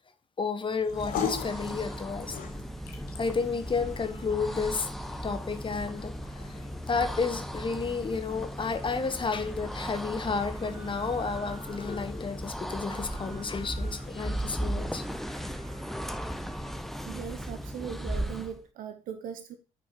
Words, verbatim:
over what is familiar to us. I think we can conclude this topic, and that is really, you know, I, I was having that heavy heart, but now uh, I'm feeling lighter just because of this conversation. So thank you so much. Yes, absolutely. I think it uh, took us to